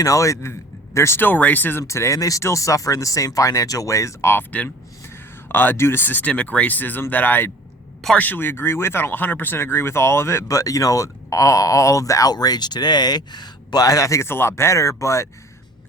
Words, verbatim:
you know, it, there's still racism today, and they still suffer in the same financial ways often uh, due to systemic racism that I partially agree with. I don't one hundred percent agree with all of it, but, you know, all, all of the outrage today, but I, I think it's a lot better. But